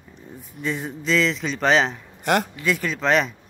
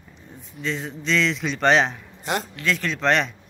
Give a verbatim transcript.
Desculpa ya. ¿Ah? Desculpa ya.